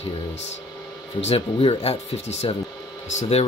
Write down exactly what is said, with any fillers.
here is, for example, we are at fifty-seven. So there